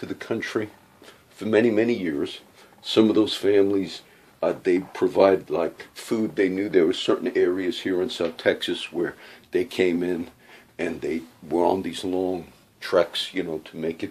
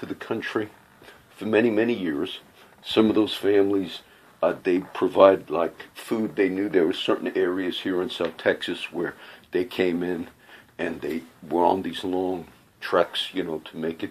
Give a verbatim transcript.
to the country for many, many years. Some of those families, uh, they provide like food. They knew there were certain areas here in South Texas where they came in and they were on these long treks, you know, to make it